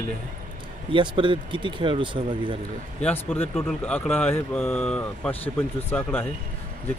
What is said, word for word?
या स्पर्धेत किती खेळाडू सहभागी झालेले? या स्पर्धेत टोटल आकडा आहे पाचशे पंचवीसचा आकडा आहे, जे